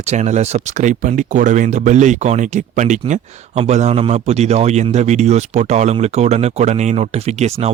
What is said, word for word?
சேனலை சப்ஸ்கிரைப் பண்ணி கூடவே இந்த பெல் ஐக்கானை கிளிக் பண்ணிக்கங்க. அப்போ தான் நம்ம புதிதாக எந்த வீடியோஸ் போட்டாலும் உங்களுக்கு உடனுக்குடனே நோட்டிஃபிகேஷன்